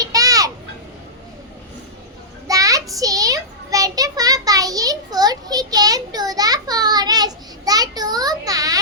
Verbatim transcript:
return. That sheep went for buying food. He came to the forest. The two men